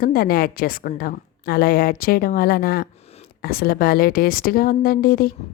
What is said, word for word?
చేసుకుని దాన్ని యాడ్ చేసుకుంటాం. అలా యాడ్ చేయడం వలన అసలు భలే టేస్ట్గా ఉందండి ఇది.